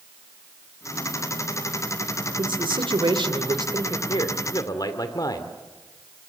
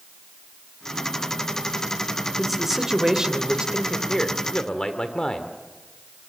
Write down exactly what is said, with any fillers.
It's the situation in which things appear. You have a light like mine.